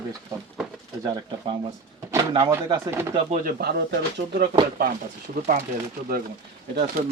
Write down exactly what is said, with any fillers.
বেশ পাম্প, এই যে আরেকটা পাম্প আছে। আমাদের কাছে কিন্তু আপু যে বারো তেরো চোদ্দ রকমের পাম্প আছে, শুধু পাম্পে আছে চোদ্দ রকম। এটা